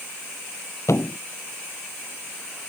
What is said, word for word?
(no speech)